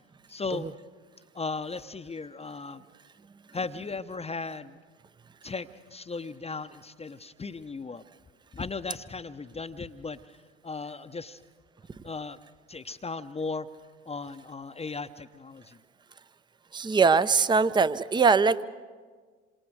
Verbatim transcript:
So, uh, let's see here. Uh, have you ever had tech slow you down instead of speeding you up? I know that's kind of redundant, but uh, just uh, to expound more on uh, A I technology. Yeah, sometimes. Yeah, like